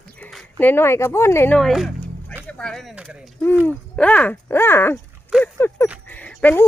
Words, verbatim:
หน่อยๆกับพ่นหน่อยๆไอ้จะมาได้ในกระเด็นอืมอ่าอ่าเป็น